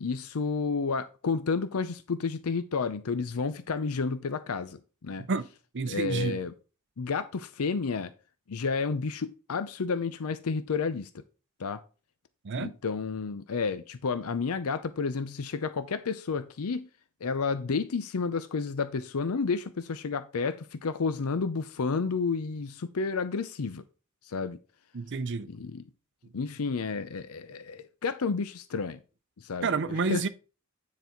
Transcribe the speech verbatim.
Isso a, contando com as disputas de território. Então eles vão ficar mijando pela casa, né? Entendi. É, gato fêmea já é um bicho absurdamente mais territorialista, tá? É? Então, é, tipo, a, a minha gata, por exemplo, se chegar qualquer pessoa aqui, ela deita em cima das coisas da pessoa, não deixa a pessoa chegar perto, fica rosnando, bufando e super agressiva, sabe? Entendi. E, enfim, é, é, é, gato é um bicho estranho, sabe? Cara, mas